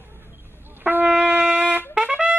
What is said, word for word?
(no speech)